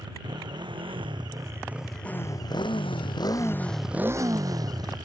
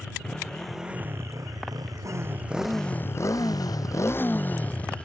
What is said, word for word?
(no speech)